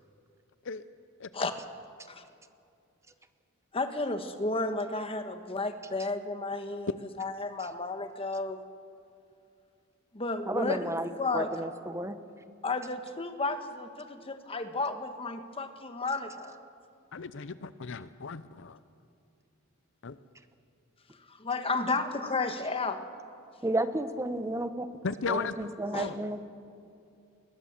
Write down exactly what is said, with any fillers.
I could have sworn like I had a black bag in my hand because I had my Monaco. But I remember when I used to work in the store. Are the two boxes of filter tips I bought with my fucking Monaco? I didn't take it. I got it. Huh? Like I'm about to crash out. Yeah, I keep swearing. Let's go.